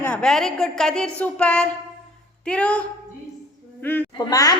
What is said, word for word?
Very good, Kadir, super. Thiru? Hmm.